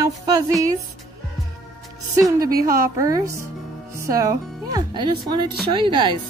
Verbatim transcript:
Now fuzzies, soon to be hoppers. So yeah, I just wanted to show you guys.